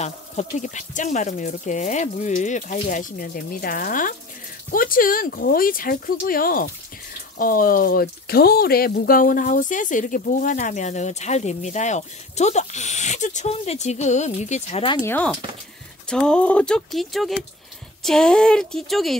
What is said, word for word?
겉흙이 바짝 마르면 이렇게 물 관리하시면 됩니다. 꽃은 거의 잘 크고요. 어, 겨울에 무가온 하우스에서 이렇게 보관하면은 잘 됩니다요. 저도 아주 추운데 지금 이게 자라니요. 저쪽 뒤쪽에, 제일 뒤쪽에